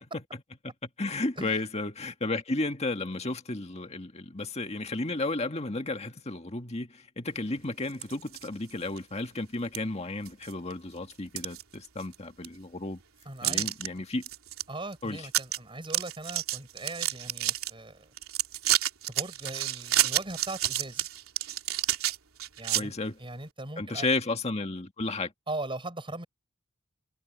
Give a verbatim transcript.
كويس أوي. طب احكِ لي أنت لمّا شُفت ال ال ال بس يعني خلّيني الأول قبل ما نرجع لحتّة الغروب دي، أنت كان ليك مكان أنت بتقول كنت في أمريكا الأول، فهل كان في مكان معيّن بتحب برضه تقعد فيه كده تستمتع بالغروب؟ أنا يعني عايز يعني في آه، كان قُل لي لي. مكان أنا عايز أقول لك أنا كنت قاعد يعني في في برج ال الواجهة بتاعته إزاز. يعني كويس أوي. يعني أنت ممكن فأنت ع شايف أصلًا ال كل حاجة. آه، لو حد حرامي